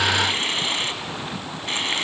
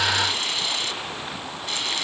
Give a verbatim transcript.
(no speech)